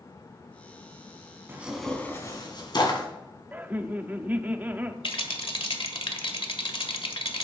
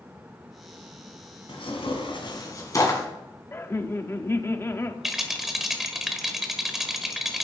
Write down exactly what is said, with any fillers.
(no speech)